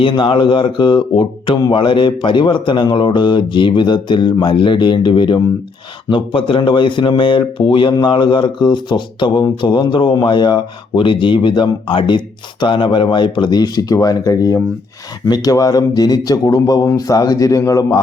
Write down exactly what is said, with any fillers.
ഈ നാളുകാർക്ക് ഒട്ടും വളരെ പരിവർത്തനങ്ങളോട് ജീവിതത്തിൽ മല്ലടിയേണ്ടി വരും. മുപ്പത്തിരണ്ട് വയസ്സിനു മേൽ പൂയം നാളുകാർക്ക് സ്വസ്ഥവും സ്വതന്ത്രവുമായ ഒരു ജീവിതം അടിസ്ഥാനപരമായി പ്രതീക്ഷിക്കുവാൻ കഴിയും. മിക്കവാറും ജനിച്ച കുടുംബവും സാഹചര്യങ്ങളും